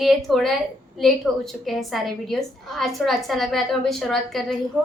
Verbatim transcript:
ये थोड़ा लेट हो चुके हैं सारे वीडियोस। आज थोड़ा अच्छा लग रहा है तो अभी शुरुआत कर रही हूँ।